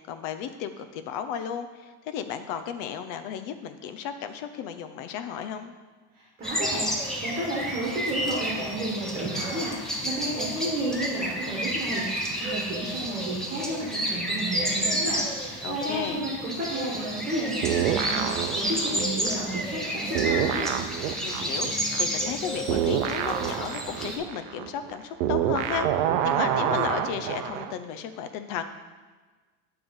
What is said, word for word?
Còn bài viết tiêu cực thì bỏ qua luôn. Thế thì bạn còn cái mẹo nào có thể giúp mình kiểm soát cảm xúc khi mà dùng mạng xã hội không? Có đó bạn, bạn có thể thử cái yêu cầu là bạn dừng một tự hỏi là mình đang cảm thấy gì với bạn ở thời điểm này, rồi chuyển sang ngồi điểm khác để bạn thực hiện của mình được đúng không ạ? Ngoài ra thì mình cũng có thể là mình có những cái để ví dụ mình dựa vào những cái cảm xúc. Hiểu, thì mình thấy cái việc mà ghi chú nhắc nhở nó cũng sẽ giúp mình kiểm soát cảm xúc tốt hơn ha. Nhưng mà nếu mà lỡ chia sẻ thông tin về sức khỏe tinh thần